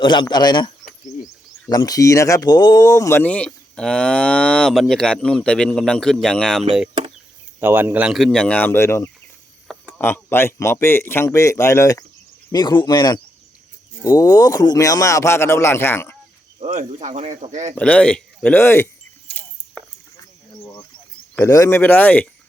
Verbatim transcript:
เออลำอะไรนะลำชีนะครับผมวันนี้อ่าบรรยากาศนู่นตะเวนกำลังขึ้นอย่างงามเลยตะวันกำลังขึ้นอย่างงามเลยนนอ่ะไปหมอเป้ช่างเป้ไปเลยมีครุไหมนั่นโอ้ครุไม่เอามาเอาผ้ากันเอาล่างช่างเอ้ยดูช่างเขาเนี่ยตกแกไปเลยไปเลยไปเลยไม่เป็นไร